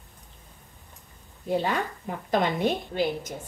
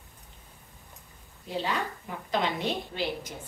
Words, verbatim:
ఇలా మొత్తం అన్నీ వేయించేసి